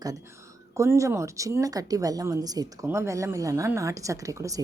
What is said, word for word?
இருக்காது. கொஞ்சமாக ஒரு சின்ன கட்டி வெல்லம் வந்து சேர்த்துக்கோங்க. வெல்லம் இல்லைன்னா நாட்டு சர்க்கரை கூட சேர்த்து